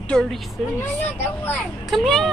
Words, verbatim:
Dirty face. Another one. Come here.